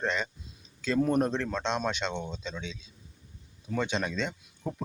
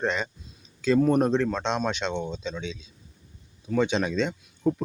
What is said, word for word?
ಕೆಮ್ಮು ನೆಗಡಿ ಮಟಾಮಶ ಆಗೋಗುತ್ತೆ ನೋಡಿ ಇಲ್ಲಿ ತುಂಬ ಚೆನ್ನಾಗಿದೆ.